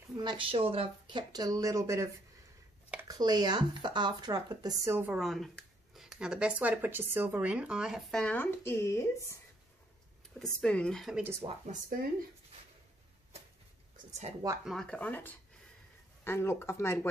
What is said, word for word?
Make sure that I've kept a little bit of clear for after I put the silver on. Now the best way to put your silver in, I have found, is with a spoon. Let me just wipe my spoon because it's had white mica on it. And look, I've made